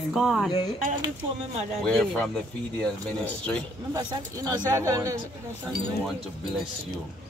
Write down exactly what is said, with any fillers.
God. Yeah, I had before my mother. We're from the P D L ministry. Remember, you know, and we, want, and we want to bless you.